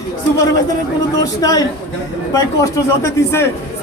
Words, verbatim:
সুপারভাইজারের কোনো দোষ নাই ভাই, কষ্ট যত দিছে